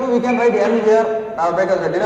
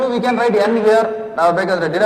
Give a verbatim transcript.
We can write n here now because the